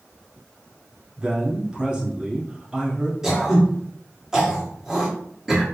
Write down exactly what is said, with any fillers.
Then, presently, I heard